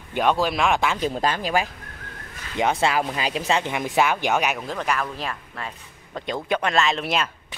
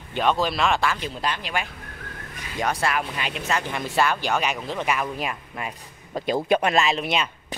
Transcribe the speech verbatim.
Vỏ của em nó là tám trừ mười tám nha bác. Vỏ sau mười hai chấm sáu trừ hai mươi sáu, vỏ gai còn rất là cao luôn nha. Này, bác chủ chốt online luôn nha.